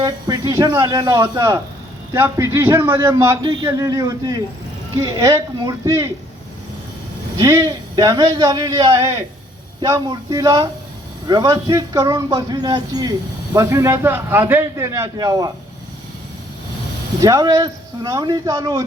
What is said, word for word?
एक पिटिशन आलेलं होतं. त्या पिटिशनमध्ये मागणी केलेली होती की एक मूर्ती जी डॅमेज झालेली आहे त्या मूर्तीला व्यवस्थित करून बसविण्याची बसविण्याचा आदेश देण्यात यावा. ज्यावेळेस सुनावणी चालू होती